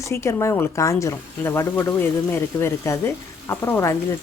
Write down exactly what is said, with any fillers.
சீக்கிரமாக உங்களுக்கு காஞ்சிரும். இந்த வடுவடுவு எதுவுமே இருக்கவே இருக்காது. அப்புறம் ஒரு அஞ்சு லிட்டர்